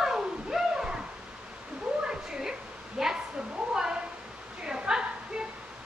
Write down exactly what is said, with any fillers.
Oh, yeah. Good boy, Cheerio. Yes, good boy. Cheerio, come here.